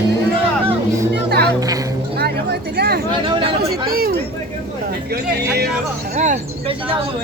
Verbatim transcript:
Ano, wala na positive.